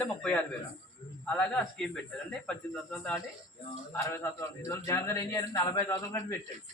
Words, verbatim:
ముప్పై ఆరు వేలు అలాగా స్కీమ్ పెట్టారు. అంటే పద్దెనిమిది సంవత్సరాలు దాటి అరవై సంవత్సరాలు ఇదివరకు జగన్ గారు ఏం చేయాలంటే నలభై సంవత్సరాలు కంటే పెట్టాడు.